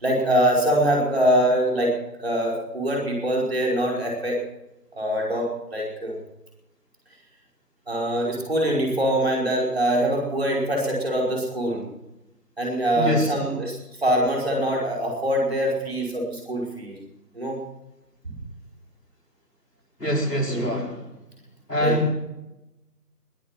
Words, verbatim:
Like uh, some have uh, like uh, poor people, they're not affect uh, adopt like uh, uh, school uniform, and uh, uh, have a poor infrastructure of the school, and uh, Yes. some s- farmers are not afford their fees of school fees, you know. Yes, yes, you are. Mm. And Like